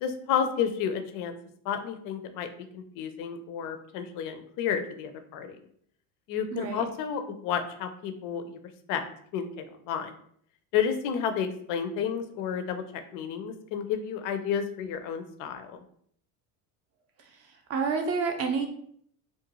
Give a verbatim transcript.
This pause gives you a chance to spot anything that might be confusing or potentially unclear to the other party. You can Right. also watch how people you respect communicate online. Noticing how they explain things or double check meanings can give you ideas for your own style. Are there any